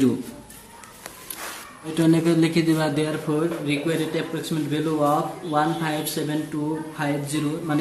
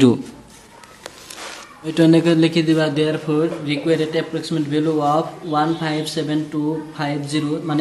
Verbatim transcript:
zero. It likhi diba, therefore required approximate value of one five seven two five zero.